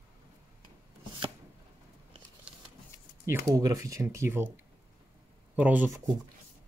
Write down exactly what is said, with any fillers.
И холографичен тивъл. Розов куб.